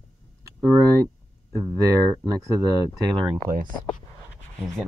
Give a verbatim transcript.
right there next to the tailoring place. He's getting